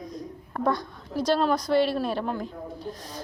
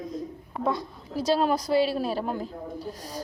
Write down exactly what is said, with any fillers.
బా నిజంగా మస్తు వేడిగా ఉన్నారా మమ్మీ?